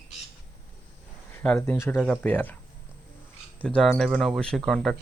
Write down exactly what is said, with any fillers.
সাড়ে তিনশো টাকা পেয়ার। তো যারা নেবেন অবশ্যই কন্ট্যাক্ট